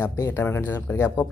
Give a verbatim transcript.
यहाँ पे टर्मिनेट करके आपको